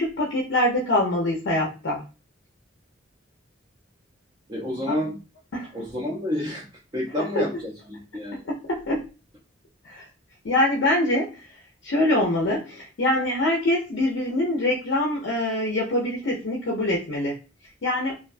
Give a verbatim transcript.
paketlerde kalmalıyız hayatta. E, o zaman o zaman da reklam mı yapacağız yani? Yani bence şöyle olmalı. Yani herkes birbirinin reklam e, yapabilitesini kabul etmeli. Yani